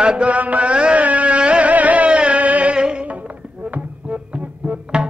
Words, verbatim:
अगम